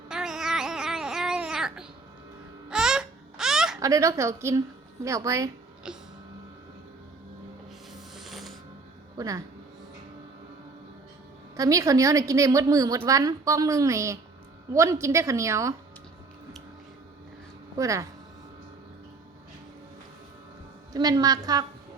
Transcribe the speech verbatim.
เอาเดี๋ยวเขียวกินเดี๋ยวไปพูดน่ะถ้ามีข้าวเหนียวเนี่ยกินได้หมดมือหมดวันกล้องนึงนี่วนกินได้ข้าวเหนียวพูดน่ะจะเป็นมากคัก